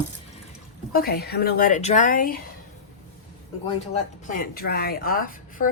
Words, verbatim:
Okay, I'm gonna let it dry. I'm going to let the plant dry off for